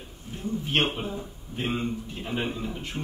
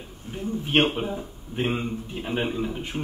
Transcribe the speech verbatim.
wenn wir oder wenn die anderen in der Schule